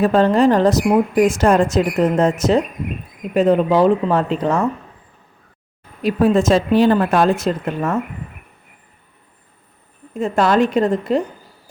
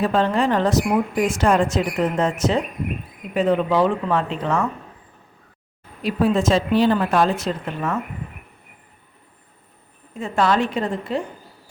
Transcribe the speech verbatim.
இங்கே பாருங்கள், நல்லா ஸ்மூத் பேஸ்ட்டாக அரைச்சி எடுத்து வந்தாச்சு. இப்போ இதை ஒரு பவுலுக்கு மாற்றிக்கலாம். இப்போ இந்த சட்னியை நம்ம தாளித்து எடுத்துடலாம். இதை தாளிக்கிறதுக்கு